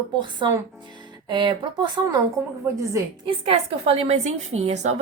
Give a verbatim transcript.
proporção, é, proporção não, como que eu vou dizer? Esquece que eu falei, mas enfim, é só